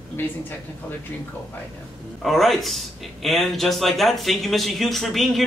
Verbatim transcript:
Amazing Technicolor Dreamcoat by him. All right, and just like that, thank you, Mister Hughes, for being here.